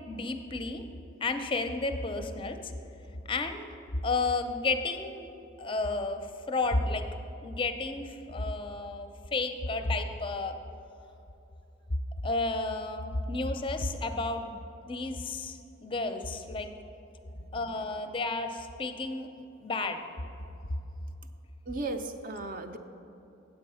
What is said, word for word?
deeply and sharing their personals, and uh, getting uh, fraud, like getting uh, fake uh, type uh, uh, newses about these girls, like uh, they are speaking bad. Yes, uh, the